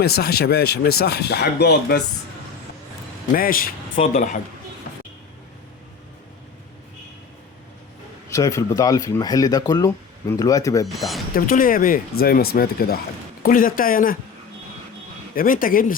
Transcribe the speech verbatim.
ما يصحش يا باشا، ما يصحش يا حاج. اقعد بس. ماشي اتفضل يا حاج. شايف البضاعة اللي في المحل ده كله من دلوقتي بقت بتاعتي. انت بتقول ايه يا بيه؟ زي ما سمعت كده يا حاج. كل ده بتاعي انا؟ يا بيه انت جايبني